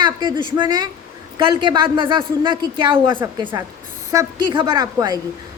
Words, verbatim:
आपके दुश्मन है, कल के बाद मज़ा सुनना कि क्या हुआ सबके साथ, सबकी खबर आपको आएगी।